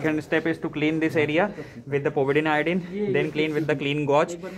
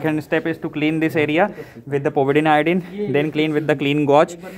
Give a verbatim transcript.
Second step is to clean this area with the povidone iodine, then clean with the clean gauze.